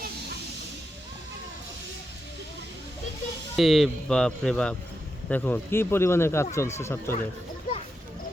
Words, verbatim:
বাপ রে বাপ, দেখুন কি পরিমাণে কাজ চলছে ছাত্রদের।